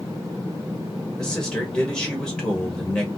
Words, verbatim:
The sister did as she was told, and Nick